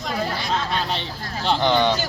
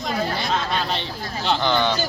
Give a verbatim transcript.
อะไรก็